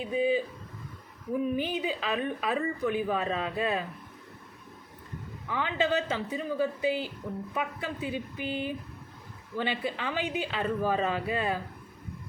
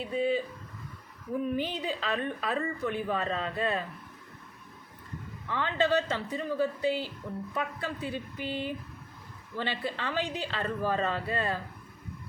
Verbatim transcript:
இது உன் மீது அருள் அருள் பொழிவாராக. ஆண்டவர் தம் திருமுகத்தை உன் பக்கம் திருப்பி உனக்கு அமைதி அருள்வாராக.